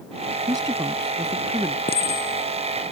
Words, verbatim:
Mister Bunce was a criminal.